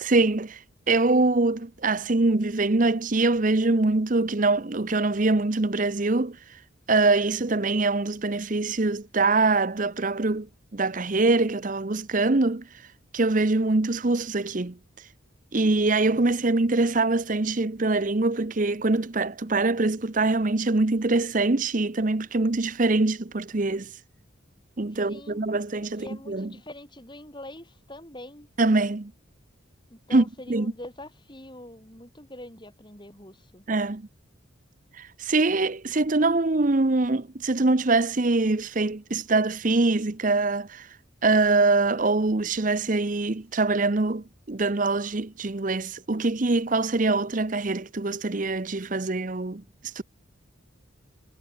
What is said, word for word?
Sim, eu, assim, vivendo aqui, eu vejo muito que não, o que eu não via muito no Brasil. Ah, isso também é um dos benefícios da, da própria da carreira que eu estava buscando, que eu vejo muitos russos aqui. E aí eu comecei a me interessar bastante pela língua, porque quando tu, pa- tu para para escutar, realmente é muito interessante e também porque é muito diferente do português. Então, chama Sim, bastante e é muito atenção. diferente do inglês também. Também. Então seria um Sim. desafio muito grande aprender russo. É. Se, se tu não, se tu não tivesse feito, estudado física, ah, ou estivesse aí trabalhando, dando aulas de, de inglês, o que que, qual seria a outra carreira que tu gostaria de fazer ou estudar?